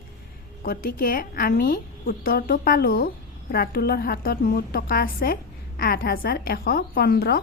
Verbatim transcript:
গতিকে আমি উত্তৰটো পালোঁ ৰাতুলৰ হাতত মুঠ টকা আছে আঠ হাজাৰ এশ পোন্ধৰ